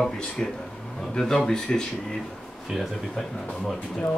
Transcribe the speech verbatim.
biscuit 的，这都 biscuit 起义的。现在这边太，我弄一边。